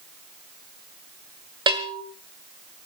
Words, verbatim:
(no speech)